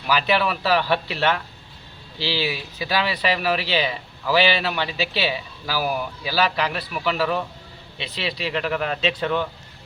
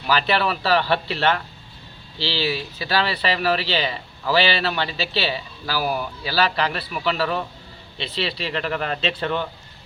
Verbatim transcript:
ಮಾತಾಡುವಂಥ ಹಕ್ಕಿಲ್ಲ. ಈ ಸಿದ್ದರಾಮಯ್ಯ ಸಾಹೇಬ್ನವರಿಗೆ ಅವಹೇಳನ ಮಾಡಿದ್ದಕ್ಕೆ ನಾವು ಎಲ್ಲ ಕಾಂಗ್ರೆಸ್ ಮುಖಂಡರು, ಎಸ್ ಸಿ ಎಸ್ ಟಿ ಘಟಕದ ಅಧ್ಯಕ್ಷರು,